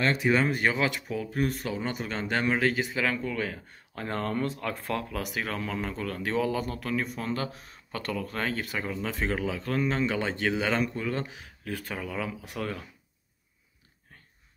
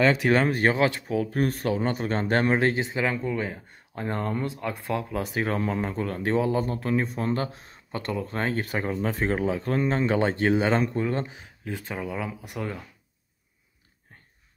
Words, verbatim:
Ayak tiglerimiz yağaç poliplinusla o'rnatilgan demir regislar ham ko'rgan. Aynalarimiz akfa plastik ramlardan ko'rgan. Devorlardan toniy fonda patologlarga gipsokarbonat figuralar qilingan, galogellar ham qo'yilgan, lyustralar ham asalgan.